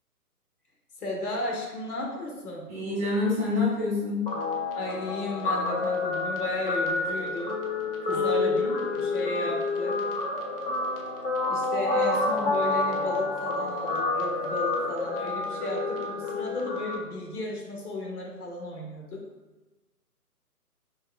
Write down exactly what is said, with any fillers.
Seda aşkım ne yapıyorsun? İyi canım, sen ne yapıyorsun? Ay iyiyim ben de kanka bugün bayağı yorucuydu. Kızlarla bir şey yaptık. İşte en son böyle bir balık falan aldık. Rakı balık falan öyle bir şey yaptık. O sırada da böyle bilgi yarışması oyunları falan oynuyorduk.